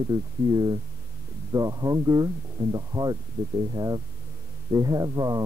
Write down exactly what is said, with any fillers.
here, the hunger and the heart that they have, they have um